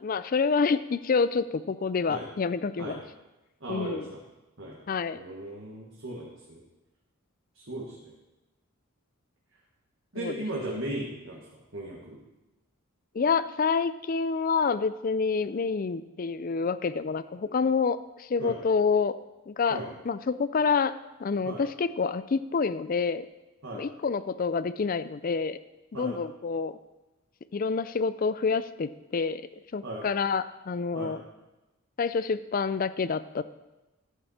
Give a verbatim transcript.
まあ、それは一応ちょっとここではやめときます。あ、わかりましうん。た。はい。うーん、そうなんですね。すごいですね。そうで、今じゃあですね。メインなんですか、翻訳？いや、最近は別にメインっていうわけでもなく、他の仕はい、事が、はい、まあそこから、あの、はい、私結構飽きっぽいので、はい、一個のことができないので、どんどんはい、こう、いろんな仕事を増やしていって、そこはい、から、あはい、の、最初出版だけだった